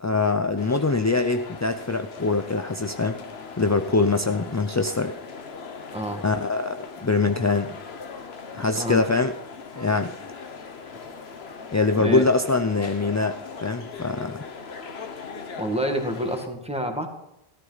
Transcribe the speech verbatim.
آه المدن اللي هي ايه بتاعت فرق الكوره كده، حاسس فاهم. ليفربول مثلا، مانشستر، اه آه برمنغهام، حاسس كده اه فاهم يعني. هي ليفربول ده إيه. اصلا ميناء فاهم ف والله ليفربول اصلا فيها بحر.